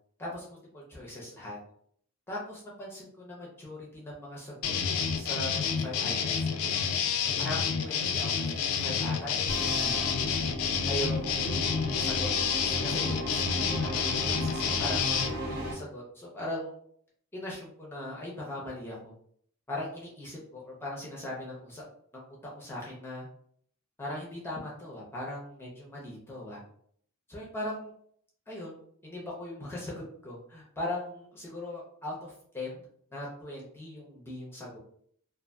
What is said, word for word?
Tapos multiple choices lahat. Tapos napansin ko na majority ng mga sagot sa twenty-five items na yun, parang twenty out of twenty-five ata eh, hindi ayun yung sagot. Kasi hindi naman yung choices eh, parang yung sagot. So parang in-assume ko na, ay baka mali ako. Parang iniisip ko or parang sinasabi ng usa ng utak ko sa'kin na, parang hindi tama 'to, ah, parang medyo mali 'to, ah. So yun parang ayun, iniba ko yung mga sagot ko. Parang siguro out of ten na twenty yung B yung sagot.